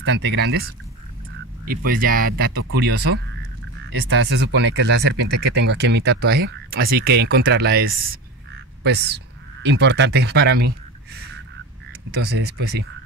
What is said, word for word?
bastante grandes. Y pues ya, dato curioso, esta se supone que es la serpiente que tengo aquí en mi tatuaje, así que encontrarla es pues importante para mí. Entonces pues sí.